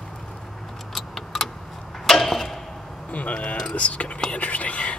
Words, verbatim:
Uh, this is going to be interesting.